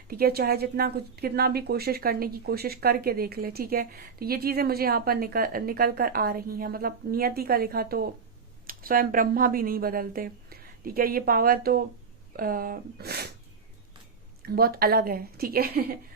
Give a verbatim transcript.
ठीक है, चाहे जितना कुछ कितना भी कोशिश करने की कोशिश करके देख ले। ठीक है, तो ये चीजें मुझे यहाँ पर निकल निकल कर आ रही हैं। मतलब नियति का लिखा तो स्वयं ब्रह्मा भी नहीं बदलते। ठीक है, ये पावर तो आ, बहुत अलग है। ठीक है